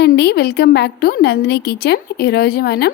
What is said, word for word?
అండి welcome back to Nandini kitchen. ఈరోజు మనం